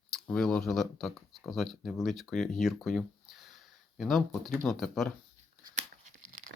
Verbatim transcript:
виложили, так сказати, невеличкою гіркою. І нам потрібно тепер